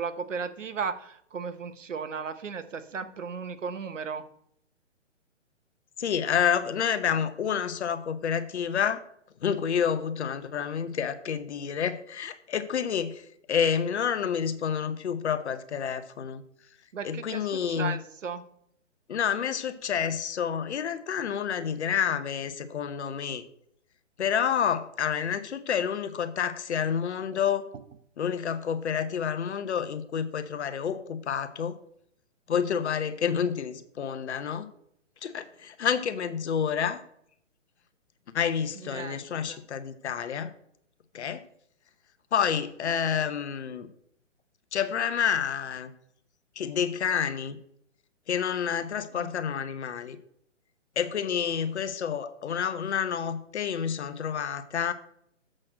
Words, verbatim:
La cooperativa come funziona? Alla fine sta sempre un unico numero? Sì, allora, noi abbiamo una sola cooperativa in cui io ho avuto naturalmente a che dire e quindi eh, loro non mi rispondono più proprio al telefono. E Perché che è quindi successo? no, a me è successo in realtà nulla di grave, secondo me. Però, allora, innanzitutto è l'unico taxi al mondo, l'unica cooperativa al mondo in cui puoi trovare occupato, puoi trovare che non ti rispondano, cioè anche mezz'ora, mai visto in nessuna Niente. città d'Italia, ok? Poi ehm, c'è il problema che- dei cani che non trasportano animali. E quindi questo una, una notte io mi sono trovata